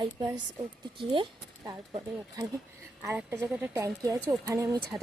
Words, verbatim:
bypass অবধি গিয়ে তারপরে ওখানে আর একটা জায়গায় একটা ট্যাঙ্কি আছে, ওখানে আমি ছাদে